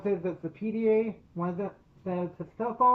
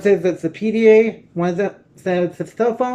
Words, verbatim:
says it's the P D A, one says it's the cell phone.